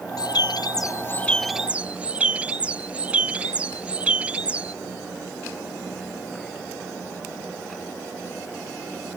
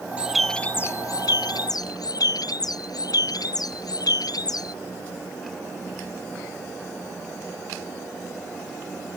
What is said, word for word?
(no speech)